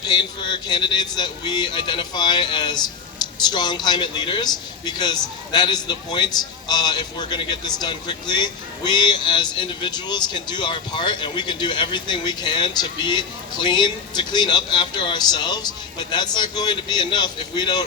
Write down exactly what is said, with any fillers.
campaign for candidates that we identify as strong climate leaders, because that is the point. Uh, if we're going to get this done quickly, we as individuals can do our part, and we can do everything we can to be clean, to clean up after ourselves, but that's not going to be enough if we don't